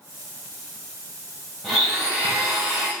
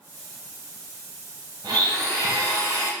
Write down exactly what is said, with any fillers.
(no speech)